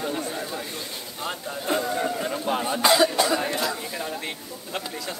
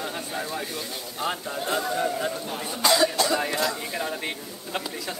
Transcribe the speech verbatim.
सर्वायु आंता दाता धर्माला एकरालदी तप्लिशस